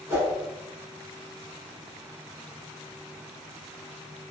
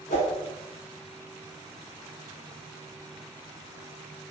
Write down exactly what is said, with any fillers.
(no speech)